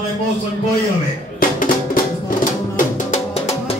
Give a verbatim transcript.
Most on boy of it.